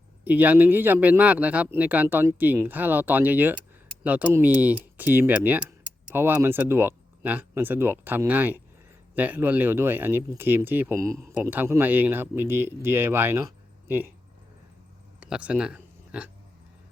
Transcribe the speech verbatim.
อีกอย่างหนึ่งที่จำเป็นมากนะครับในการตอนกิ่งถ้าเราตอนเยอะๆเราต้องมีครีมแบบนี้เพราะว่ามันสะดวกนะมันสะดวกทำง่ายและรวดเร็วด้วยอันนี้เป็นครีมที่ผมผมทำขึ้นมาเองนะครับมี ดี ไอ วาย เนาะนี่ลักษณะ